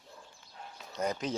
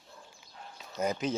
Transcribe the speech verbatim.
แต่พี่